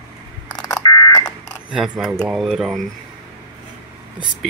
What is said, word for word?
have my wallet on the speaker.